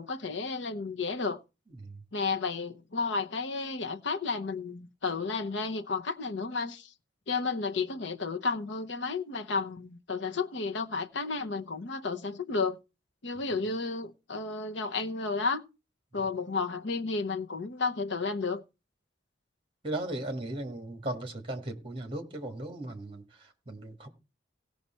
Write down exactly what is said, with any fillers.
có thể làm vẽ được. Mà vậy ngoài cái giải pháp là mình tự làm ra thì còn cách này nữa không anh? Cho mình là chỉ có thể tự trồng thôi, cái máy mà trồng tự sản xuất thì đâu phải cái nào mình cũng tự sản xuất được. Như ví dụ như uh, dầu ăn rồi đó, rồi bột ngọt hạt nêm thì mình cũng đâu thể tự làm được. Cái đó thì anh nghĩ rằng cần có sự can thiệp của nhà nước, chứ còn nếu mình mình mình không